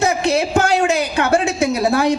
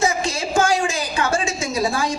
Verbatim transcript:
കേപ്പായുടെ കബറെടുത്തെങ്കിൽ അതായത്